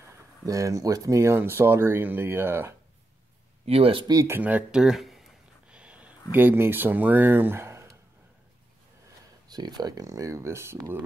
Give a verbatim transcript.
Then with me unsoldering the uh, U S B connector, gave me some room. See if I can move this a little.